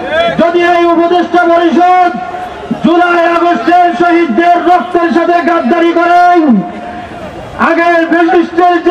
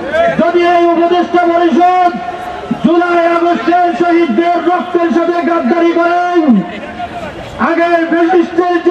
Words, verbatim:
যদি এই উপদেষ্টা পরিষদ জুলাই আগস্টের শহীদদের রক্তের সাথে গাদ্দারি করেন, আগের ব্রিটিশদের